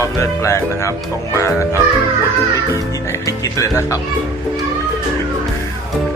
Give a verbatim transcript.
เลือดแปลงนะครับต้องมานะครับคนไม่มีที่ไหนให้กินเลยนะครับ